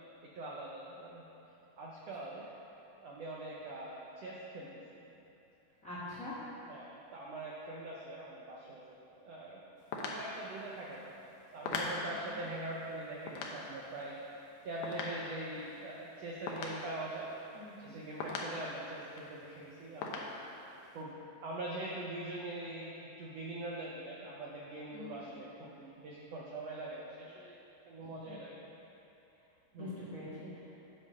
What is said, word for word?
একটু আলাদা ধরনের। আজকাল আমি অনেক আ চেস খেলতেছি। আচ্ছা। হ্যাঁ, তো আমার এক ফ্রেন্ড আছে আমার বাসার আ খুব একটা দূরে থাকে না। আমি যখন তার সাথে হ্যাং আউট করি দেখা গেছে আমরা প্রায় ট্যাবলেটের যেই আ চেসের গেম পাওয়া যায়, চেসের গেমটা খেলে আমরা চেস খেলতে বসে গেছি। আমরা খুব আমরা যেহেতু দুই জনেই একটু বিগিনার লেভেলের, আমাদের গেমগুলো আসলে খুব বেশিক্ষণ সময় লাগে না শেষ হয়ে যায়। কিন্তু মজাই লাগে। বুঝতে পেরেছি।